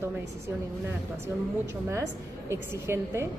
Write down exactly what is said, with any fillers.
tome decisión en una actuación mucho más exigente